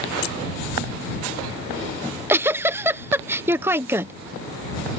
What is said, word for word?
You're quite good.